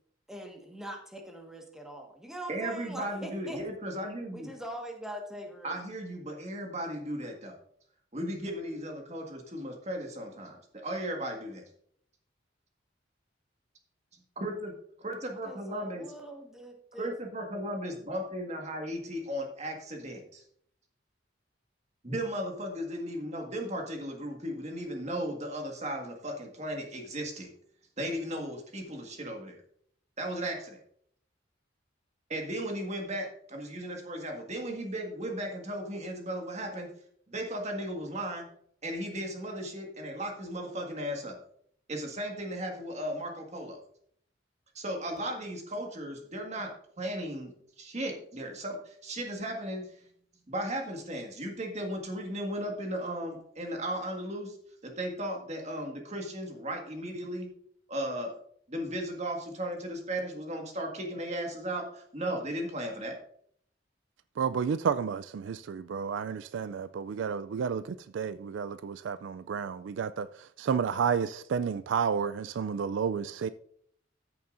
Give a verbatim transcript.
and not taking a risk at all. You get what I'm everybody saying? Like, do that. Because I hear we you. just always gotta take risks. I hear you, but everybody do that though. We be giving these other cultures too much credit sometimes. Oh, everybody do that. Christopher, Christopher Columbus. Christopher Columbus bumped into Haiti on accident. Them motherfuckers didn't even know. Them particular group of people didn't even know the other side of the fucking planet existed. They didn't even know it was people and shit over there. That was an accident. And then when he went back, I'm just using this for example. Then when he went back and told Queen Isabella what happened, they thought that nigga was lying, and he did some other shit, and they locked his motherfucking ass up. It's the same thing that happened with uh, Marco Polo. So a lot of these cultures, they're not planning shit. There, some shit is happening by happenstance. You think that when Tariq and them went up in the um in the Al-Andalus, that they thought that um the Christians right immediately uh them Visigoths who turned into the Spanish was gonna start kicking their asses out? No, they didn't plan for that. Bro, but you're talking about some history, bro. I understand that, but we gotta we gotta look at today. We gotta look at what's happening on the ground. We got the some of the highest spending power and some of the lowest. Sa-